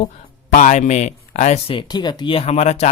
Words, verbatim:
पाई में ऐसे, ठीक है। तो ये हमारा